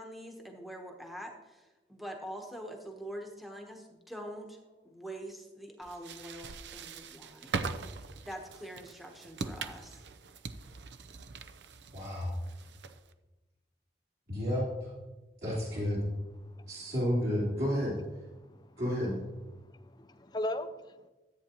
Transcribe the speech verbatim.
on these and where we're at, but also if the Lord is telling us, don't waste the olive oil in the wine. That's clear instruction for us. Wow. Yep, that's good. So good. Go ahead. Go ahead. Hello?